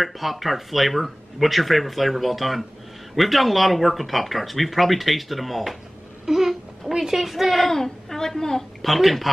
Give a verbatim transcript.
Pop-Tart flavor. What's your favorite flavor of all time? We've done a lot of work with Pop-Tarts. We've probably tasted them all. Mm-hmm. We tasted... I, I like them all. Pumpkin pie.